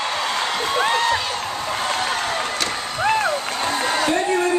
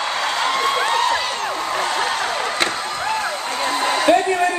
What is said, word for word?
Thank you.